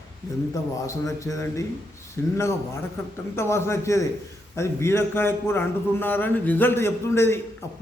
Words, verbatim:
ఎంత వాసన వచ్చేదండి, చిన్నగా వాడకట్టంత వాసన వచ్చేది. అది బీరకాయ కూర అంటుతున్నారని రిజల్ట్ చెప్తుండేది.